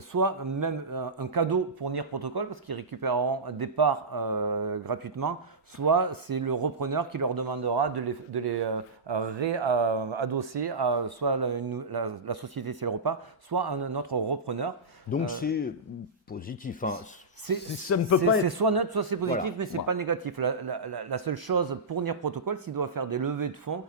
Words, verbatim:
soit même euh, un cadeau pour Near Protocol parce qu'ils récupéreront des parts euh, gratuitement, soit c'est le repreneur qui leur demandera de les, de les euh, réadosser à soit la, une, la, la société C'est le Repas, soit un, un autre repreneur. Donc euh, c'est positif. Hein. C'est, ça ne peut pas être... c'est soit neutre, soit c'est positif, voilà. mais c'est voilà. pas négatif. La, la, la seule chose pour Near Protocol, s'il doit faire des levées de fonds,